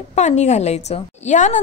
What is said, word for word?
पाणी घालायचं. यानंतर